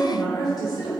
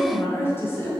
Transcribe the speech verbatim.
Gracias.